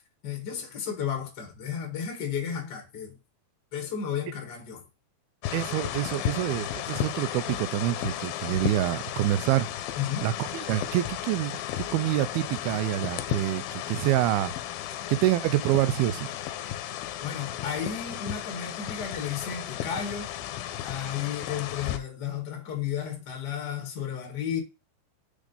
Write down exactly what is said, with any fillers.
Eh, yo sé que eso te va a gustar. Deja, deja que llegues acá, que de eso me voy a encargar yo. Eso, eso, eso de- es otro tópico también que, que- que quería conversar. Ujú. La comida. ¿Qué, qué- qué- qué comida típica hay allá que, que- que sea, que tenga que probar sí o sí? Bueno, hay una comida típica que le dicen cucayo. Ahí entre las otras comidas está la sobrebarriga,